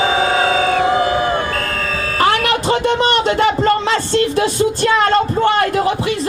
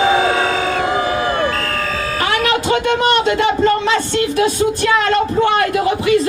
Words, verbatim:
À notre demande d'un plan massif de soutien à l'emploi et de reprise